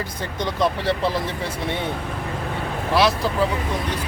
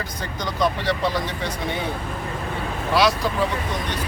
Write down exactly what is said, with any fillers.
శక్తులకు అప్పచెప్పాలని చెప్పేసి రాష్ట్ర ప్రభుత్వం